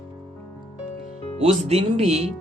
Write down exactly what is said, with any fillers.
उस दिन भी